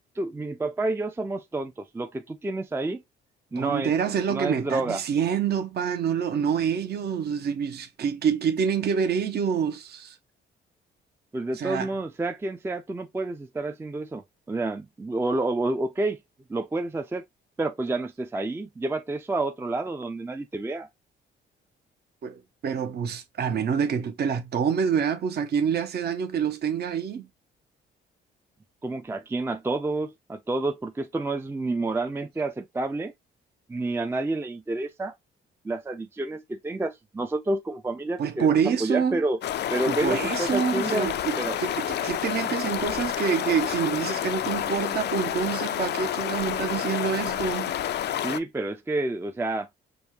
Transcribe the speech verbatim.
tú, mi papá y yo somos tontos. Lo que tú tienes ahí no Tonteras es, es lo no que me es estás droga. diciendo, pa, no, lo, no ellos. ¿Qué, qué, qué tienen que ver ellos? Pues de O todos sea, modos, sea quien sea, tú no puedes estar haciendo eso. O sea, o, o, ok, lo puedes hacer, pero pues ya no estés ahí. Llévate eso a otro lado donde nadie te vea. pues, pero pues a menos de que tú te las tomes, ¿verdad? Pues a quién le hace daño que los tenga ahí. Como que a quién, a todos, a todos, porque esto no es ni moralmente aceptable, ni a nadie le interesa las adicciones que tengas. Nosotros como familia te Pues por queremos apoyar, eso, pero, pero pues ve por lo que estás eso, o haciendo. sea, ¿qué, Pero qué, qué te metes en cosas que, que si me dices que no te importa, pues entonces, ¿para qué chingados me estás diciendo esto? sí, pero es que, o sea,